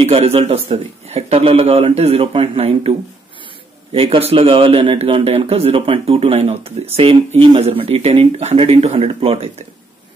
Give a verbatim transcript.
మీకు ఆ రిజల్ట్ వస్తుంది. హెక్టార్లలో కావాలంటే zero point nine two, acres లో కావాలి అన్నట్టుగా అంటే కనుక zero point two two nine అవుతుంది. సేమ్ ఈ మెజర్మెంట్ ఈ ten into hundred into hundred plot అయితే.